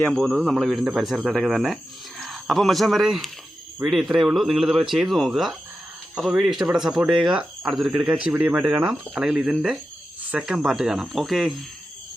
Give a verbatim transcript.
ചെയ്യാൻ പോകുന്നത് നമ്മളെ വീടിൻ്റെ പരിസരത്തായിട്ടൊക്കെ തന്നെ. അപ്പോൾ മച്ചാൻ വരെ വീഡിയോ ഇത്രയേ ഉള്ളൂ. നിങ്ങളിതുപോലെ ചെയ്തു നോക്കുക. അപ്പോൾ വീഡിയോ ഇഷ്ടപ്പെട്ട സപ്പോർട്ട് ചെയ്യുക. അടുത്തൊരു കിടക്കാച്ചി വീഡിയോ ആയിട്ട് കാണാം, അല്ലെങ്കിൽ ഇതിൻ്റെ സെക്കൻഡ് പാർട്ട് കാണാം. ഓക്കെ.